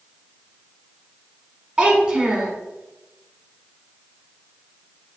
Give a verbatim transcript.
enter